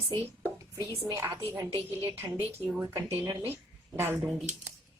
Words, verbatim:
इसे फ्रीज में आधे घंटे के लिए ठंडे किए हुए कंटेनर में डाल दूंगी।